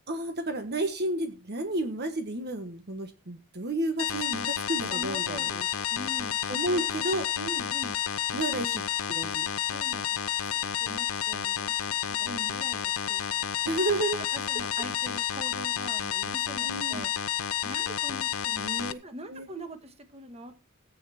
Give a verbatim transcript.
ああ、だから内心で「何、マジで今のこの人、どういう発言ムカつくんだけど」みたいな。うん。思うけど、うんうん。言わないしって感じ。そうなんです。そう思っちゃうんです。だからもうイライラして、やっぱりその相手の行動がもう許せなくて、「何この人、ね、なんでこんなことしてくるの？」